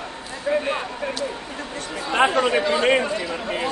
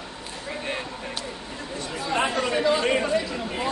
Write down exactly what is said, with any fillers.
Dacolo dei complimenti.